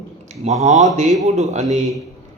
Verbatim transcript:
మహాదేవుడు అని